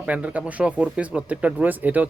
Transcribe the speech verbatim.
প্যান্টের কাপড় সহ ফোর পিস প্রত্যেকটা ড্রেস। এটা হচ্ছে